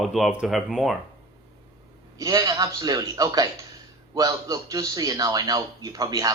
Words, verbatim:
I'd love to have more. Yeah, absolutely. Okay. Well, look, just so you know, I know you probably have